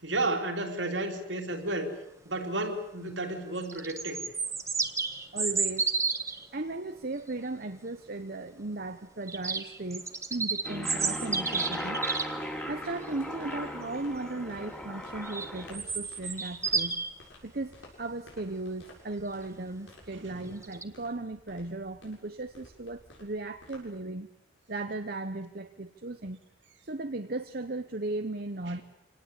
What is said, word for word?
Yeah, and a fragile space as well, but one that is worth protecting. Always. And when you say freedom exists in, the, in that fragile space between choice and necessity, I start thinking about how modern life constantly threatens to shrink that space. Because our schedules, algorithms, deadlines, and economic pressure often pushes us towards reactive living rather than reflective choosing. So the biggest struggle today may not